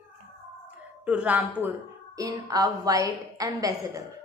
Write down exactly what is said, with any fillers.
to Rampur in a white ambassador.